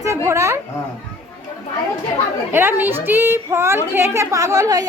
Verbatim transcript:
ঘোড়া এরা মিষ্টি ফল খেয়ে খেয়ে পাগল হয়ে